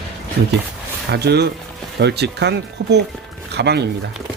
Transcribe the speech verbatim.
이게 아주 널찍한 코보 가방입니다.